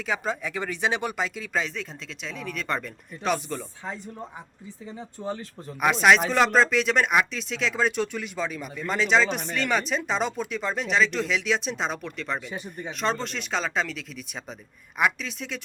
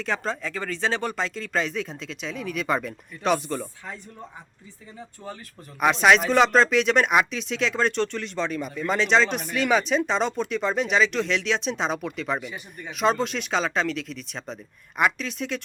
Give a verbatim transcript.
থেকে আপনারা একেবারে রিজনেবল পাইকারি প্রাইসে এখান থেকে চাইলে নিতে পারবেন টপস গুলো। সাইজ হলো আটত্রিশ থেকে না চুয়াল্লিশ পর্যন্ত, আর সাইজ গুলো আপনারা পেয়ে যাবেন আটত্রিশ থেকে একেবারে চৌচল্লিশ বডি মাপে, মানে যারা একটু স্লিম আছেন তারাও পড়তে পারবেন, যারা একটু হেলদি আছেন তারাও পড়তে পারবেন। সর্বশেষ কালারটা আমি দেখিয়ে দিচ্ছি আপনাদের, আটত্রিশ থেকে